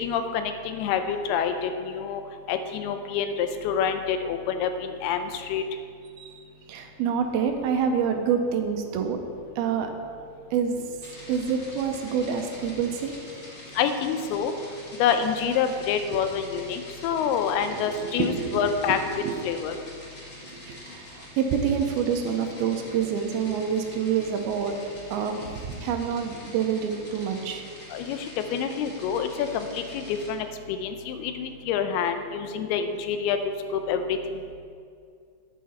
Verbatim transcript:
Speaking of connecting, have you tried that new Ethiopian restaurant that opened up in Am Street? Not it. I have heard good things though. Uh, is is it was good as people say? I think so. The injera bread was a unique, so and the stews were packed with flavor. Epithian food is one of those cuisines I'm always curious about. Uh, have not delved into too much. Uh, You should definitely go. It's a completely different experience. You eat with your hand, using the injera to scoop everything.